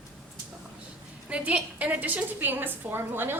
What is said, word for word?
In addition to being misformed, millennials